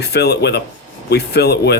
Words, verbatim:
We fill it with a we fill it with